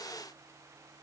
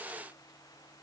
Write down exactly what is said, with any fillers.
(no speech)